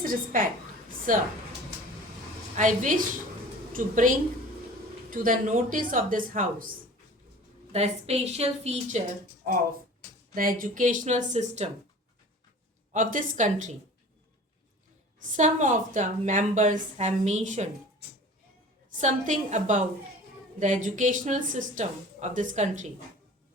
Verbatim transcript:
Respect, sir. I wish to bring to the notice of this House the special feature of the educational system of this country. Some of the members have mentioned something about the educational system of this country.